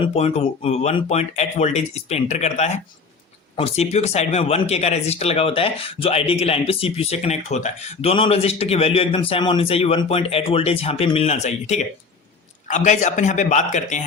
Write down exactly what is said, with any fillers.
Point one point eight voltage इस पे enter करता है और सीपीयू के साइड में वन के का रेजिस्टर लगा होता है जो आईडी की लाइन पे सीपीयू से कनेक्ट होता है। दोनों रेजिस्टर की वैल्यू एकदम सेम होनी चाहिए, वन पॉइंट एट वोल्टेज यहाँ पे मिलना चाहिए, ठीक है। अब गाइज अपन यहाँ पे बात करते हैं